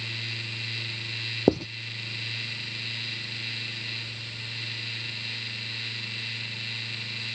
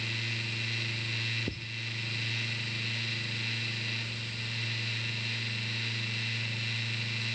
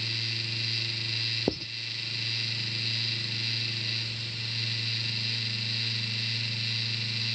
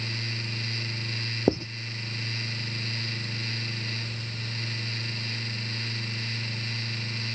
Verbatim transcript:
(no speech)